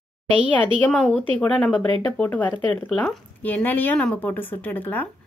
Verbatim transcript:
நெய் அதிகமாக ஊற்றி கூட நம்ம ப்ரெட்டை போட்டு வறுத்து எடுத்துக்கலாம். எண்ணெயிலையும் நம்ம போட்டு சுட்டு எடுக்கலாம்.